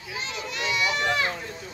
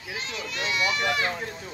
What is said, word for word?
Get it to it. Walk it out and get it to it.